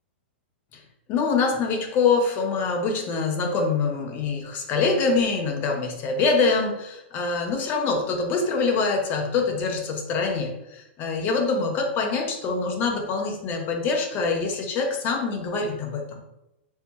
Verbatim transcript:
Ну, у нас новичков мы обычно знакомим их с коллегами, иногда вместе обедаем. Э, но всё равно кто-то быстро выливается, а кто-то держится в стороне. Э, я вот думаю, как понять, что нужна дополнительная поддержка, если человек сам не говорит об этом?